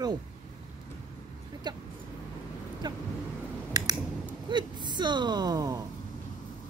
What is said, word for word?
Oh. Good so.